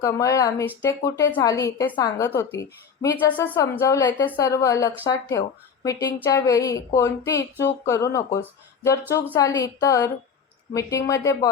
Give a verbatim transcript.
कमळला mistake कुठे झाली ते सांगत होती. मी जसं समजावलंय ते सर्व लक्षात ठेव. मीटिंगच्या वेळी कोणती चूक करू नकोस. जर चूक झाली तर मीटिंगमध्ये